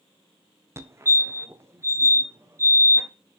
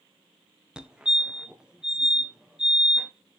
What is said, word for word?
(no speech)